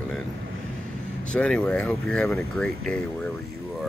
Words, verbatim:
So anyway, I hope you're having a great day wherever you are.